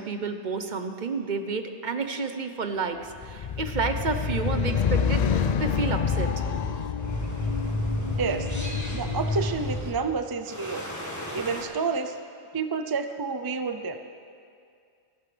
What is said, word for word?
People post something, they wait anxiously for likes. If likes are few and they expect it, they feel upset. Yes, the obsession with numbers is real. Even stories, people check who viewed them.